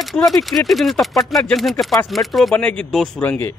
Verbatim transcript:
To be creative news. तब Patna junction के पास metro बनेगी दो सुरंगें।